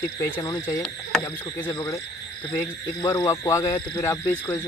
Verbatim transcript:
एक पहचान होनी चाहिए कि आप इसको कैसे पकड़े। तो फिर एक, एक बार वो आपको आ गया तो फिर आप भी इसको